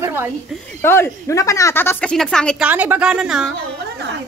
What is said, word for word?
Tol, nung napanata, tapos kasi nagsangit ka, na ibaganan na. Wala na.